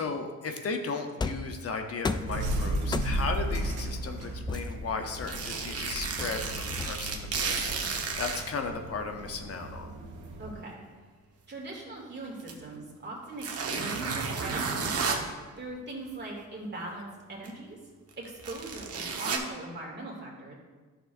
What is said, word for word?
So if they don't use the idea of microbes, how do these systems explain why certain diseases spread from person to person? That's kind of the part I'm missing out on. Okay. Traditional healing systems often explain spread through things like imbalanced energies, exposure to harmful environmental factors,